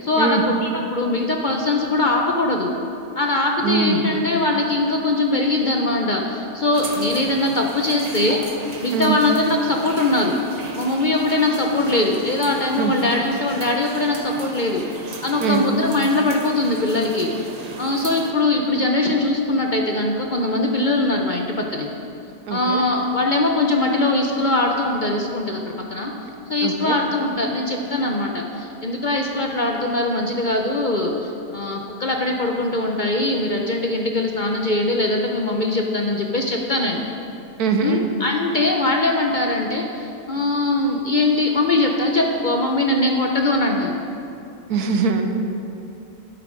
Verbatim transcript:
So అలా హ్మ్. కొట్టినప్పుడు మిగతా పర్సన్స్ కూడా ఆపకూడదు. అలా ఆపితే హ్మ్. ఏంటంటే వాళ్ళకి ఇంకా కొంచెం పెరిగిద్దనమాట. సో నేనేదన్నా తప్పు చేస్తే మిగతా హ్మ్. వాళ్ళందరూ నాకు సపోర్ట్ ఉన్నారు. మా మమ్మీ ఒకటే నాకు సపోర్ట్ లేదు. లేదా ఆ టైంలో హ్మ్. వాళ్ళ డ్యాడీ ఉంటే వాళ్ళ డ్యాడీ ఒక్కడే నాకు సపోర్ట్ లేదు. అని ఒక హ్మ్. ముద్ర మైండ్‌లో పడిపోతుంది పిల్లలకి. ఆహ్, సో ఇప్పుడు ఇప్పుడు జనరేషన్ చూసుకున్నట్టయితే గనుక కొంతమంది పిల్లలున్నారు మా ఇంటి పక్కనే. ఓకే. ఆహ్, వాళ్ళేమో కొంచెం మట్టిలో ఇసుకలో ఆడుతూ ఉంటారు. ఇసుక ఉంటది అక్కడ పక్కన. సో ఇసుకలో ఓకే. ఆడుతూ ఉంటారు. నేను చెప్తాననమాట. ఎందుకురా ఇసుకలో అట్లా ఆడుతున్నారు మంచిది గాదు. ఆహ్, కుక్కలు అక్కడే పడుకుంటూ ఉంటాయి. మీరు అర్జెంట్‌గా ఇంటికెళ్ళి స్నానం చేయండి. లేదంటే మీ మమ్మీకి చెప్తానని చెప్పేసి చెప్తా నేను. హుహు. హ్మ్. అంటే వాళ్ళేమంటారంటే ఆహ్, ఏంటి మమ్మీకి చెప్తాను చెప్పుకో మమ్మీ నన్నేం కొట్టదు అని అంటారు.